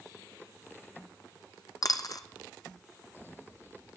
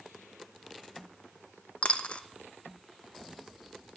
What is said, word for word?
(no speech)